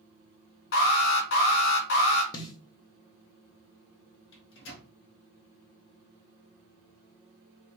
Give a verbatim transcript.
(no speech)